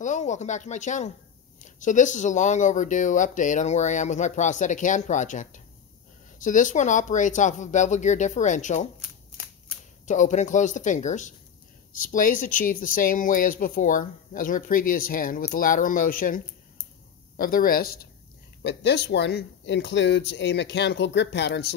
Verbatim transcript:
Hello, welcome back to my channel. So this is a long overdue update on where I am with my prosthetic hand project. So this one operates off of bevel gear differential to open and close the fingers. Splays achieves the same way as before, as my previous hand, with the lateral motion of the wrist. But this one includes a mechanical grip pattern